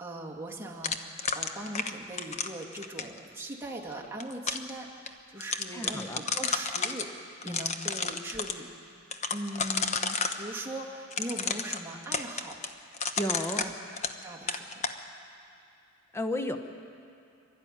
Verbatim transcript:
呃，我想呃帮你准备一个这种替代的安慰清单，就是让你不挑食物也能被治愈。嗯，比如说你有没有什么爱好？有，大的时候，呃，我有，